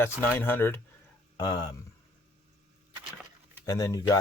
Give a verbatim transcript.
That's nine hundred. Um, and then you got